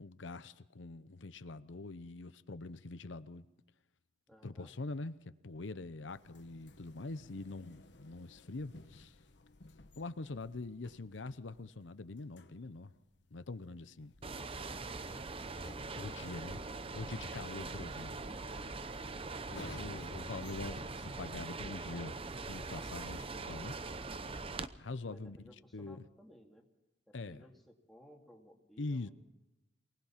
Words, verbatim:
o gasto com o ventilador e os problemas que o ventilador ah, proporciona, né? Que é poeira, é ácaro e tudo mais, e não, não esfria. O ar-condicionado, e assim, o gasto do ar-condicionado é bem menor, bem menor. Não é tão grande assim. O dia, né? O dia de calor, por exemplo. O valor pagado por um dia razoavelmente. Também, né? É. Você compra o mobília.